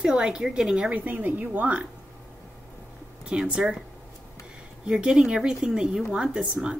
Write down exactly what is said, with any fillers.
feel like you're getting everything that you want, Cancer. You're getting everything that you want this month.